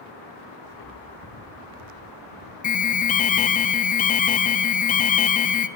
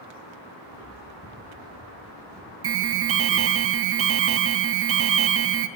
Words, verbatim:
(no speech)